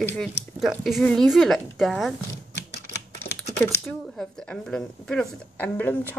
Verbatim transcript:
if you if you leave it like that, you can still have the emblem, a bit of the emblem charm.